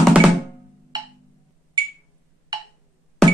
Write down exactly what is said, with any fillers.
(no speech)